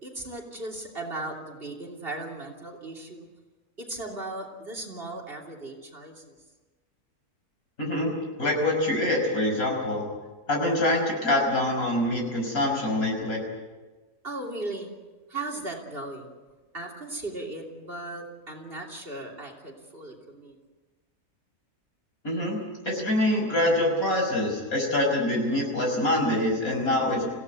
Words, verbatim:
It's not just about the big environmental issue, it's about the small everyday choices. Hmm. Like what you eat, for example. I've been trying to cut down on meat consumption lately. Oh, really? How's that going? I've considered it, but I'm not sure I could fully commit. Hmm. It's been a gradual process. I started with meatless Mondays, and now it's